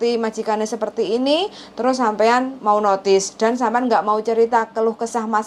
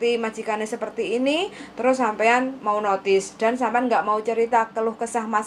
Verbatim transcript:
majikannya seperti ini, terus sampean mau notice dan sampean nggak mau cerita keluh kesah masalah